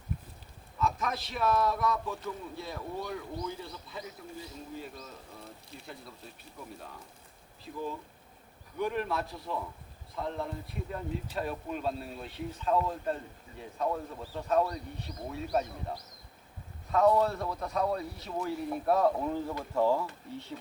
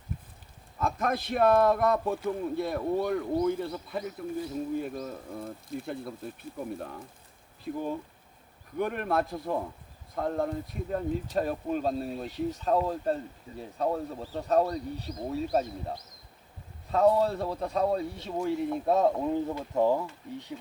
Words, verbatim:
아카시아가 보통 이제 오월 오일에서 팔일 정도의 정도의 그 어, 일 차 지점부터 필 겁니다. 피고 그거를 맞춰서 살라는 최대한 일 차 역풍을 받는 것이 사월달 이제 사월서부터 사월 이십오일까지입니다. 사월서부터 사월 이십오일이니까 오늘서부터